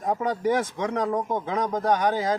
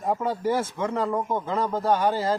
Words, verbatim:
આપણા દેશભરના લોકો ઘણા બધા હારે હારે